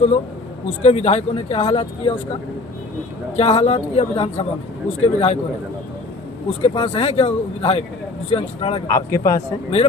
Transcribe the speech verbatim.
तो लो, उसके विधायकों ने क्या हालात किया, उसका क्या हालात किया विधानसभा में उसके विधायकों ने। उसके पास है क्या विधायक दुष्यंत चौटाला? आपके पास है? मेरे